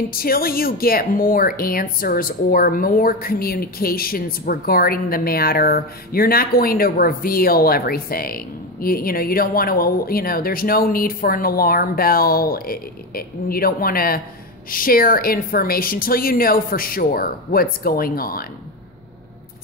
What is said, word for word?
Until you get more answers or more communications regarding the matter, you're not going to reveal everything. You, you know, you don't want to, you know, there's no need for an alarm bell. You don't want to share information until you know for sure what's going on.